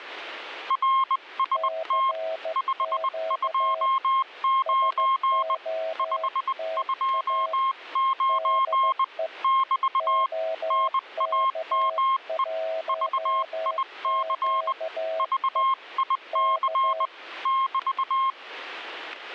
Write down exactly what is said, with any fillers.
(no speech)